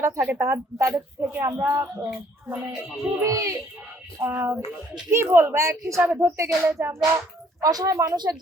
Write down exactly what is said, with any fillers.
যারা থাকে তাদের থেকে আমরা মানে খুবই কি বলবো এক হিসাবে ধরতে গেলে যে আমরা অসহায় মানুষের